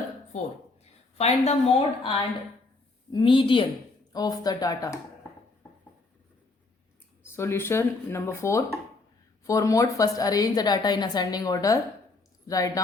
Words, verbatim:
four. Find the mode and median of the data. Solution number four. For mode, first arrange the data in ascending order. Write down